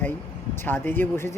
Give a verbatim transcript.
ছাদে যে বসেছে